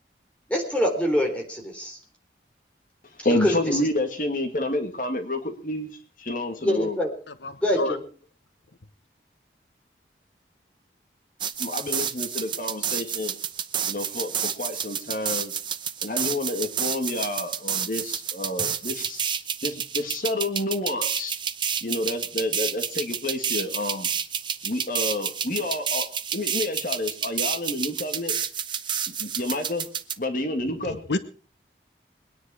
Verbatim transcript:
Let's pull up the law in Exodus. And before you read that, Shimmy, can I make a comment real quick, please? Shalom to the room. Yeah, go ahead. Go ahead. I've been listening to the conversation, you know, for, for quite some time, and I just want to inform y'all on this, uh, this, this, this subtle nuance, you know, that's that, that that's taking place here. Um, we, uh, we all. Uh, let me let me ask y'all this: are y'all in the new covenant? Yeah, Micah, brother, you in the new covenant? We,